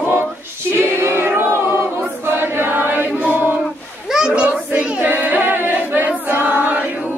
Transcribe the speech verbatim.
щиро восхваляймо, просим тебе, царю.